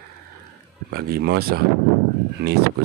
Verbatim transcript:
Bagi moso ni